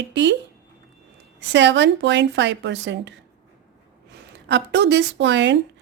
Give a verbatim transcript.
eighty-seven point five percent. Up to this point,